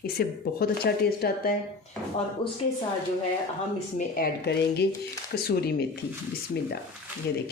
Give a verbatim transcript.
इससे बहुत अच्छा टेस्ट आता है। और उसके साथ जो है हम इसमें ऐड करेंगे कसूरी मेथी। बिस्मिल्लाह, ये देखिए।